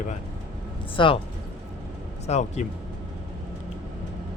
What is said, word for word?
บ้านเศร้าเศร้ากิม